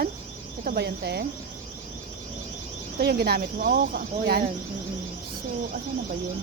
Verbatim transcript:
Ito ba yun, te? Ito yung ginamit mo? Oh, oh yan. yan. Mm-hmm. So, asan na ba yun?